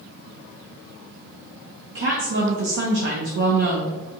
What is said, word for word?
Cats love the sunshine is well known.